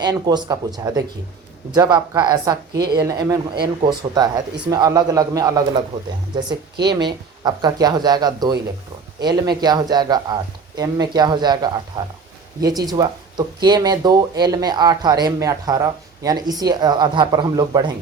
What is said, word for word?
N कोष का पूछा है। देखिए जब आपका ऐसा के एल एम एन कोष होता है तो इसमें अलग अलग में अलग अलग होते हैं। जैसे के में आपका क्या हो जाएगा दो इलेक्ट्रॉन, एल में क्या हो जाएगा आठ, एम में क्या हो जाएगा अठारह, ये चीज़ हुआ। तो के में दो, एल में आठ और एम में अठारह, यानी इसी आधार पर हम लोग बढ़ेंगे।